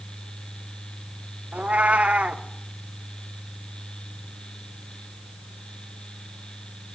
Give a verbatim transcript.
(no speech)